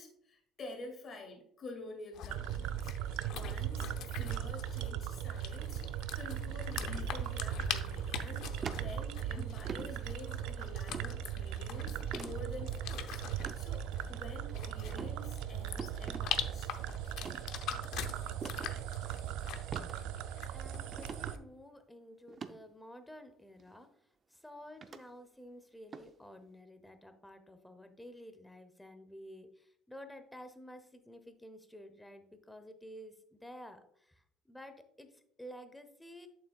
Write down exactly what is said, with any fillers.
Terrified colonial governments. Once fear changed sides, control deepened their dominance, then empires began to rely on obedience more than force. So when obedience ends, empires struggle. And if we move into the modern era, salt now seems really ordinary, that a part of our daily lives, and we don't attach much significance to it, right? Because it is there. But its legacy